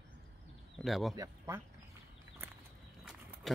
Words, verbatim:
Đẹp không? Đẹp quá.